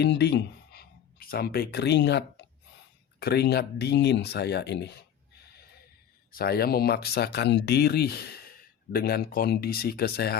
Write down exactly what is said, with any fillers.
Merinding sampai keringat, keringat dingin saya ini. Saya memaksakan diri dengan kondisi kesehatan